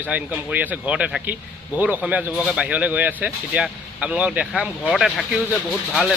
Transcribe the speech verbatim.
পইচা ইনকাম কৰি আছে, ঘৰতে থাকি বহুত অসমীয়া যুৱকে বাহিৰলৈ গৈ আছে। এতিয়া আপোনালোকক দেখাম ঘৰতে থাকিও যে বহুত ভাল